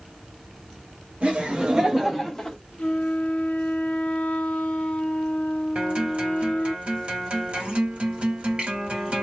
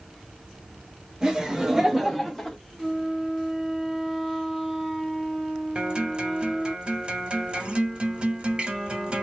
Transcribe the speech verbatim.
(no speech)